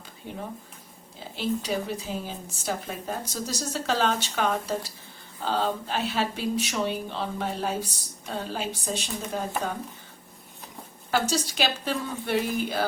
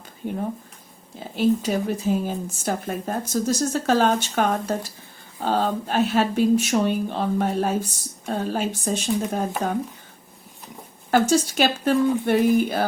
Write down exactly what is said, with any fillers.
you know, inked everything and stuff like that. So this is the collage card that um, I had been showing on my live, uh, live session that I had done. I've just kept them very uh,